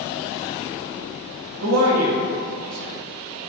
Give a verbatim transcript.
Who are you?